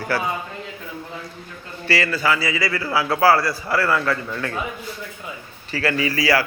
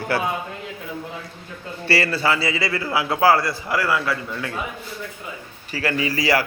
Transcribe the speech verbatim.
ਤੇ ਨਿਸ਼ਾਨੀਆਂ ਜਿਹੜੇ ਵੀਰ ਰੰਗ ਭਾਲਦੇ ਸਾਰੇ ਰੰਗਾਂ 'ਚ ਮਿਲਣਗੇ। ਠੀਕ ਹੈ, ਨੀਲੀ ਅੱਖ